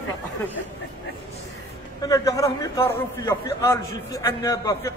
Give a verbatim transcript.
انا كاع راهم يقارعوا فيا في الجي في عنابه في